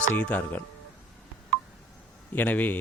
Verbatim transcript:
செய்தார்கள். எனவே